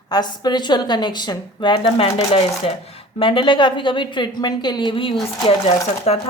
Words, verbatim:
a spiritual connection where the Mandela is there. Mandela कभी कभी treatment के लिए भी यूज़ किया जा सकता था